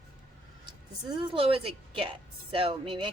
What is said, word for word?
This is as low as it gets, so maybe I